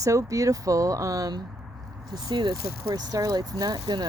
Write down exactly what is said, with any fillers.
So beautiful um, to see this. Of course, starlight's not gonna